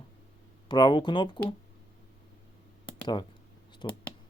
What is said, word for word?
праву кнопку. Так, стоп.